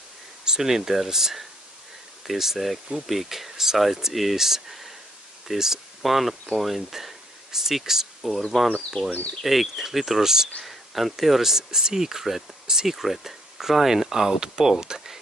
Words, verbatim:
cylinders, this uh, cubic size is this one point six or one point eight liters, and there is secret secret grind out bolt